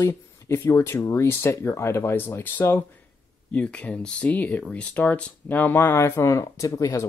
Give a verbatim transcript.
If you were to reset your iDevice like so, you can see it restarts. Now my iPhone typically has a